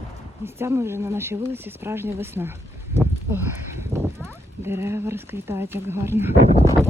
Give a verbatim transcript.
Місцями вже на нашій вулиці справжня весна. Ох, дерева розквітають, як гарно.